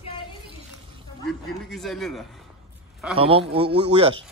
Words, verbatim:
Günlük yüz elli lira. Tamam uyar.